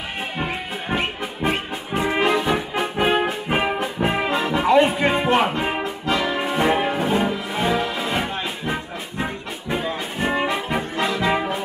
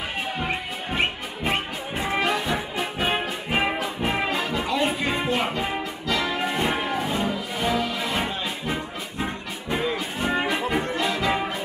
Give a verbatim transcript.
Auf geht's, Born!